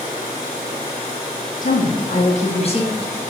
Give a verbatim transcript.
Tell me, I will keep your secret.